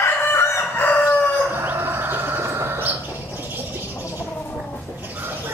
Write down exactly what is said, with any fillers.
(no speech)